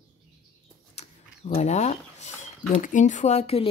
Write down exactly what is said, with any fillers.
Voilà. Donc une fois que les